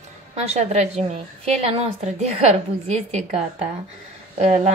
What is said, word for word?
Așa, dragii mei, fielea noastră de harbuz este gata. La